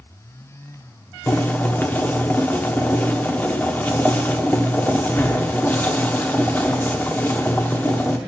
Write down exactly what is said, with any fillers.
(no speech)